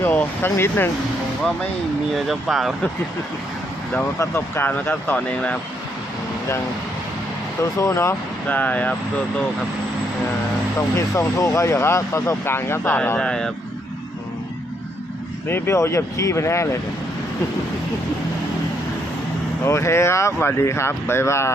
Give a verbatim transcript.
โอ้ทั้งนิดนึงผมก็ไม่มีอะไรจะฝากแล้วเดี๋ยวประสบการณ์มันก็สอนเองนะครับยังสู้ๆเนาะใช่ครับสู้ๆครับส่งผิดส่งถูกก็อย่างก็ประสบการณ์ก็สอนเราใช่ครับนี่พี่โอเหยียบขี้ไปแน่เลยโอเคครับสวัสดีครับบ๊ายบาย